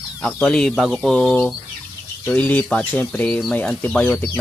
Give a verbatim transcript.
Actually, bago ko ito ilipat, syempre may antibiotic na